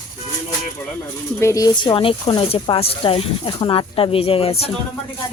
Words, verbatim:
বেরিয়েছি অনেকক্ষণ হয়েছে, পাঁচটায়, এখন আটটা বেজে গেছে।